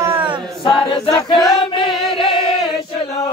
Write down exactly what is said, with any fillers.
sir जख्म